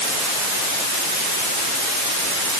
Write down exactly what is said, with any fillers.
(no speech)